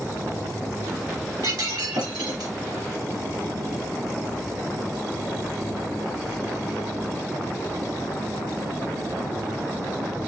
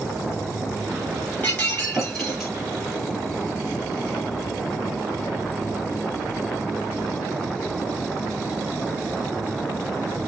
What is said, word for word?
(no speech)